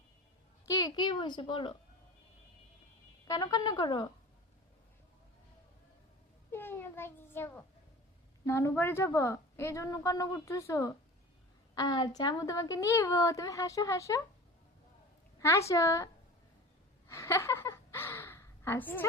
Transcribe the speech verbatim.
কি কি হয়েছে বলো, কেন কান্না করো? নানু বাড়ি যাবো এই জন্য কান্না করতেছো? আচ্ছা আমি তোমাকে নিয়ে যাবো, তুমি হাসো হাসো হাসো হাসছো।